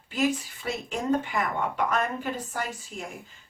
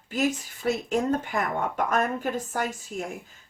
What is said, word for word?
beautifully in the power. But I'm going to say to you,